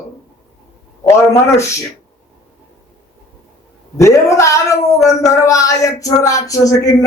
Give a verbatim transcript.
और मनुष्य, देवदानवो गंधर्व यक्ष राक्षस किन्नर